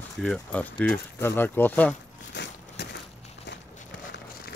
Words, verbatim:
Y así está la cosa.